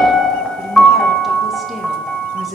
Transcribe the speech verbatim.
But in the heart of Douglas Dale,